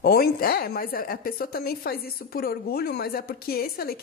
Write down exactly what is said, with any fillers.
Ou, é, mas a, a pessoa também faz isso por orgulho, mas é porque esse